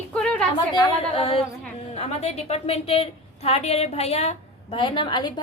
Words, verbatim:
আমাদের আমাদের ডিপার্টমেন্টের থার্ড ইয়ারের ভাইয়া ভাইয়ের নাম আলিফ।